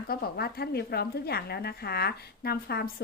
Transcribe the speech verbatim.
ก็บอกว่าท่านมีพร้อมทุกอย่างแล้วนะคะนำความสุข